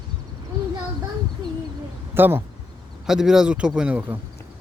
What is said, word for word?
Tamam. Hadi biraz o top oyna bakalım.